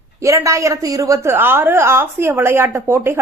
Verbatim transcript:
இரண்டாயிரத்து இருபத்தி ஆறு ஆசிய விளையாட்டுப் போட்டிகள்